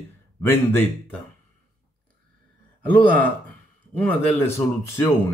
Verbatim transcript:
vendetta. Allora, una delle soluzioni